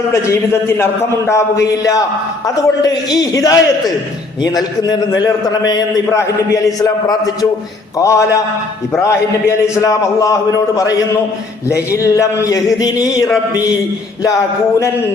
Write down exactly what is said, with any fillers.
ജീവിതത്തിന് അർത്ഥമുണ്ടാവുകയില്ല. അതുകൊണ്ട് ഈ ഹിദായത്ത് നീ നൽകുന്നതിന് നിലനിർത്തണമേ എന്ന് ഇബ്രാഹിം നബി അലൈഹി സ്വലാം പ്രാർത്ഥിച്ചു. ഖാല ഇബ്രാഹിം നബി അലൈഹി സ്വലാം അള്ളാഹുവിനോട് പറയുന്നു, ലഇല്ലം യഹ്ദിനി റബ്ബി ലഅകൂനൻ